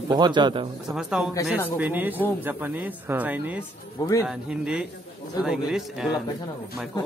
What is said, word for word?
बहुत ज्यादा समझता हूँ मैं Spanish, Japanese, Chinese and Hindi, English and